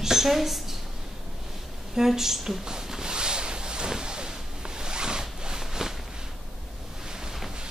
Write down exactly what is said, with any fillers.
шесть, пять штук.